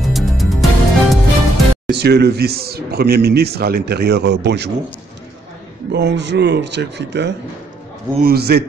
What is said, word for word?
Monsieur le vice-premier ministre à l'Intérieur, bonjour. Bonjour, Cheikh Fita. Vous êtes